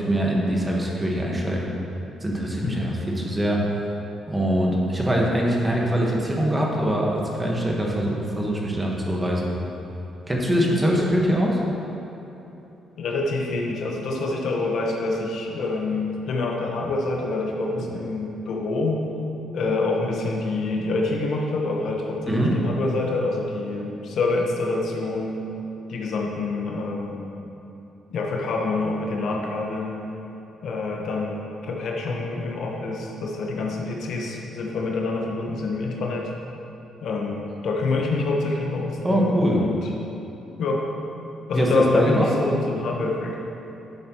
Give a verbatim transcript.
mehr in die Cybersecurity einsteigen. Das interessiert mich einfach viel zu sehr. Und ich habe eigentlich keine Qualifizierung gehabt, aber als Einsteiger versuche ich mich dann zu beweisen. Kennst du dich mit Cybersecurity aus? Relativ wenig. Also das, was ich darüber weiß, weiß ich ähm, nicht mehr auf der Hardware-Seite, weil ich bei uns im Büro äh, auch ein bisschen die, die I T gemacht habe, aber halt hauptsächlich mhm. die Hardware-Seite, also die Serverinstallation, die gesamten ähm, ja, Verkabelungen mit den LAN-Kabeln, äh, dann Verpatchung im Office, dass da die ganzen P Cs sinnvoll miteinander verbunden sind im Intranet. Ähm, da kümmere ich mich hauptsächlich bei uns. Oh, cool. Und, ja. Was ist das bei dir? So ein Hardware-Freak.